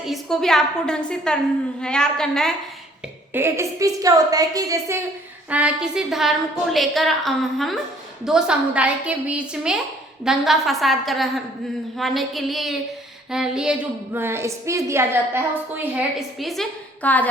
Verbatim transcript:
इसको भी आपको ढंग से तैयार करना है। हेट स्पीच क्या होता है कि जैसे आ, किसी धर्म को लेकर हम दो समुदाय के बीच में दंगा फसाद करवाने के लिए लिए जो स्पीच दिया जाता है उसको ही हेट स्पीच कहा जाता है।